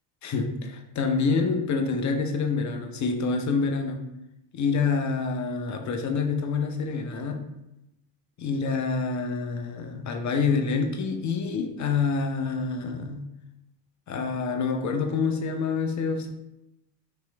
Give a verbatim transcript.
También, pero tendría que ser en verano. Sí, todo eso en verano. Ir a, aprovechando que estamos en La Serena, ir a, al Valle del Elqui y a, a, no me acuerdo cómo se llamaba ese,